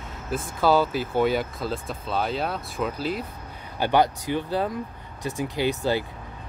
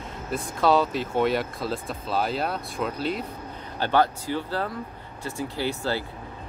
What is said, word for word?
This is called the Hoya callistiflora shortleaf. I bought two of them just in case like